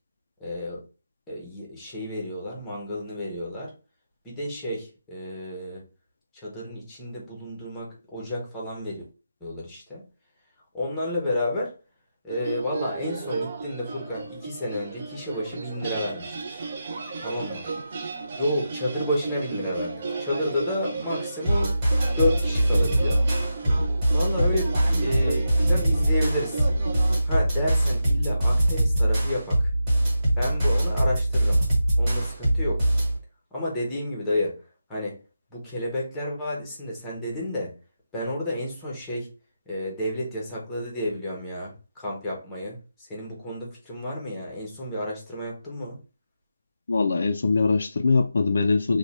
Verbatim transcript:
E, e, Şey veriyorlar, mangalını veriyorlar. Bir de şey, e, çadırın içinde bulundurmak, ocak falan veriyorlar işte. Onlarla beraber e, valla en son gittiğimde Furkan iki sene önce kişi başı bin lira vermiştik. Tamam mı? Yok, çadır başına bin lira verdik. Çadırda da maksimum dört kişi kalabiliyor. Valla öyle bir e, plan izleyebiliriz. Ha dersen illa Akdeniz tarafı yapak. Ben bu onu araştırırım. Onda sıkıntı yok. Ama dediğim gibi dayı, hani bu Kelebekler Vadisi'nde sen dedin de ben orada en son şey, e, devlet yasakladı diye biliyorum ya kamp yapmayı. Senin bu konuda fikrin var mı ya? En son bir araştırma yaptın mı? Vallahi en son bir araştırma yapmadım. Ben en son